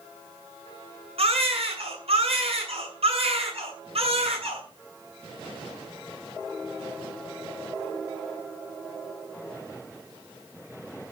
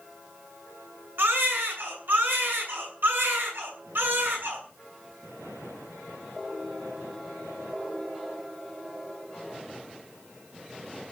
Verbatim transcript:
(no speech)